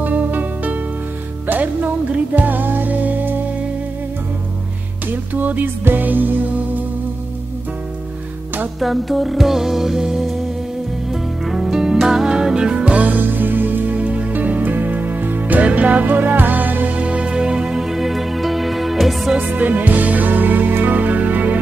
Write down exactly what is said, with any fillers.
per non gridare il tuo disdegno a tanto orrore. Mani forti per lavorare e sostenere